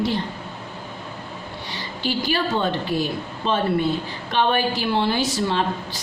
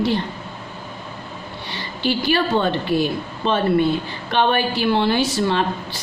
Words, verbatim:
তৃতীয় পদকে পদ में कवयित्री मनोज